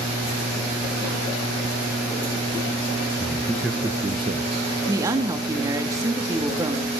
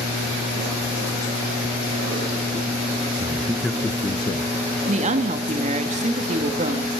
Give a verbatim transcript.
He kept it to himself. The unhealthy marriage sympathy will grow.